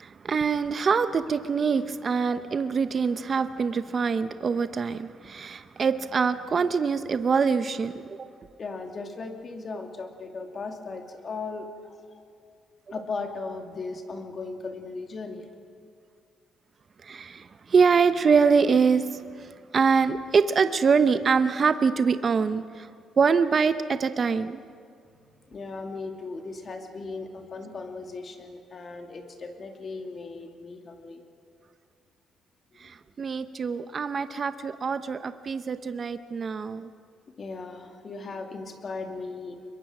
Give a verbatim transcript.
and how the techniques and ingredients have been refined over time. It's a continuous evolution. Yeah, just like pizza or chocolate or pasta, it's all a part of this ongoing culinary journey. Yeah, it really is. And it's a journey I'm happy to be on, one bite at a time. Yeah, me too. This has been a fun conversation and it's definitely made me hungry. Me too. I might have to order a pizza tonight now. Yeah, you have inspired me